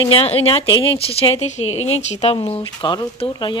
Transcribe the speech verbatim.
nhá nhá chị nhưng chị chơi thì chị nhưng chỉ tao mua có đâu tốt rồi.